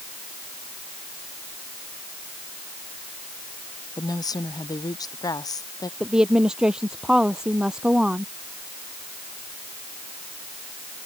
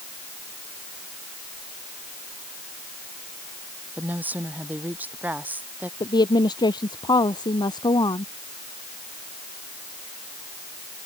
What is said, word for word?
But no sooner had they reached the grass that But the administration's policy must go on.